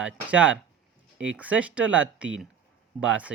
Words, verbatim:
चार, एकसष्टला तीन, बासष्ट.